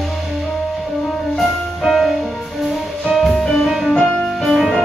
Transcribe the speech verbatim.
(no speech)